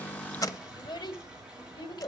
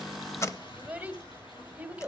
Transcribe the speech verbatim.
Very, he was